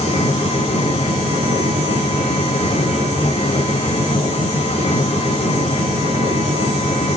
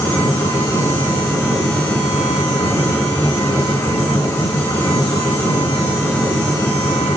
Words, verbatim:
(no speech)